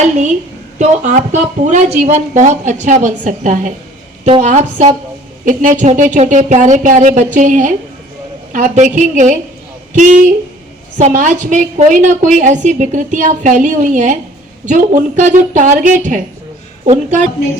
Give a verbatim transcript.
ली तो आपका पूरा जीवन बहुत अच्छा बन सकता है। तो आप सब इतने छोटे छोटे प्यारे प्यारे बच्चे हैं, आप देखेंगे कि समाज में कोई ना कोई ऐसी विकृतियां फैली हुई हैं जो उनका जो टारगेट है उनका